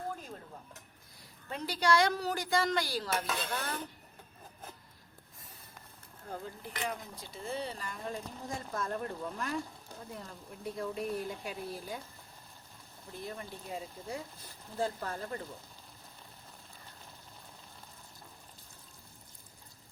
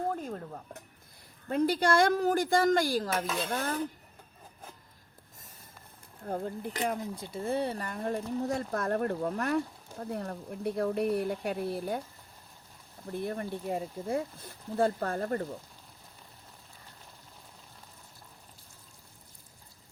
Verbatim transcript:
மூடி விடுவோம். வெண்டிக்காயை மூடித்தான் வையுங்க அவியதான். வெண்டிக்காய் முடிச்சிட்டு நாங்கள் இனி முதல் பாலை விடுவோமா. பார்த்தீங்களா வெண்டிக்காய் உடையில கறியில் அப்படியே வெண்டிக்காய் இருக்குது. முதல் பாலை விடுவோம்.